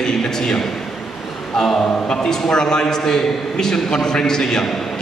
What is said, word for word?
Katia. Uh, baptismo moral lain de mission conference ya.